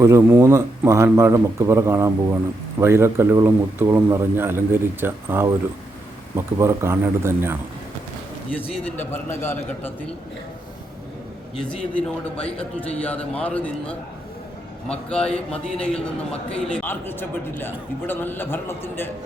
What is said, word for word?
ഒരു മൂന്ന് മഹാന്മാരുടെ മക്ബറ കാണാൻ പോവുകയാണ്. വൈരക്കല്ലുകളും മുത്തുകളും നിറഞ്ഞ് അലങ്കരിച്ച ആ ഒരു മക്ബറ കാണേണ്ടത് തന്നെയാണ്. യസീദിൻ്റെ ഭരണകാലഘട്ടത്തിൽ യസീദിനോട് ബൈഅത്ത് ചെയ്യാതെ മാറി നിന്ന് മക്കായി മദീനയിൽ നിന്ന് മക്കയിലേക്ക് ആർക്കും ഇഷ്ടപ്പെട്ടില്ല. ഇവിടെ നല്ല ഭരണത്തിൻ്റെ